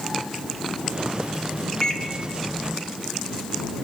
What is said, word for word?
(no speech)